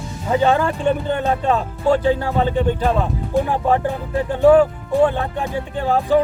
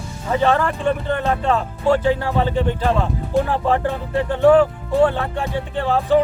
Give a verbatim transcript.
ਹਜ਼ਾਰਾਂ ਕਿਲੋਮੀਟਰ ਇਲਾਕਾ ਉਹ ਚਾਈਨਾ ਵੱਲ ਕੇ ਬੈਠਾ ਵਾ। ਉਹਨਾਂ ਬਾਰਡਰਾਂ ਉੱਤੇ ਕੱਲੋ ਉਹ ਇਲਾਕਾ ਜਿੱਤ ਕੇ ਵਾਪਸ